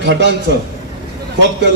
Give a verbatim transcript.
खाटांचं फक्त